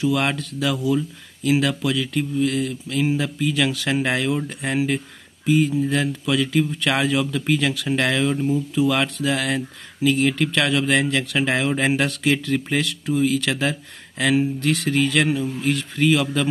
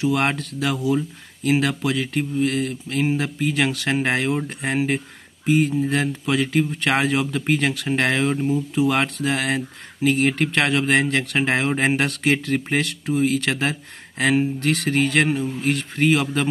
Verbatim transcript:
towards the hole in the positive uh, in the p junction diode, and p the positive charge of the p junction diode move towards the and negative charge of the n junction diode and thus get replaced to each other, and this region is free of the